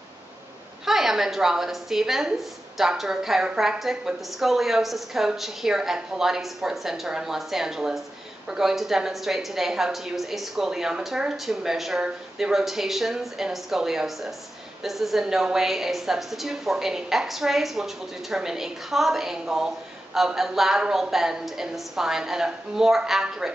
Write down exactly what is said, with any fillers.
Hi, I'm Andromeda Stevens, Doctor of Chiropractic with the Scoliosis Coach here at Pilates Sports Center in Los Angeles. We're going to demonstrate today how to use a scoliometer to measure the rotations in a scoliosis. This is in no way a substitute for any x-rays, which will determine a Cobb angle of a lateral bend in the spine and a more accurate